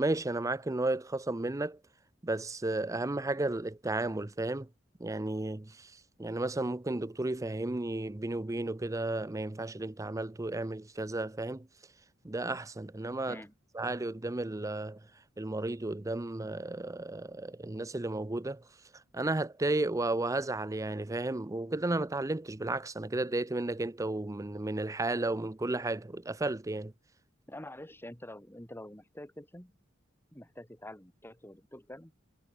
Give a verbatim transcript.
ماشي، انا معاك ان هو يتخصم منك، بس اهم حاجة التعامل، فاهم يعني؟ يعني مثلا ممكن دكتور يفهمني بيني وبينه كده، ما ينفعش اللي انت عملته، اعمل كذا، فاهم؟ ده احسن. انما مم. تعالي قدام ال- المريض وقدام آه، الناس اللي موجودة، انا هتضايق و- وهزعل يعني، فاهم؟ وكده انا ما اتعلمتش، بالعكس انا كده اتضايقت منك انت، ومن من الحالة ومن كل حاجة، واتقفلت يعني. لا معلش، انت لو انت لو محتاج تفهم، محتاج تتعلم، محتاج تبقى دكتور فعلا،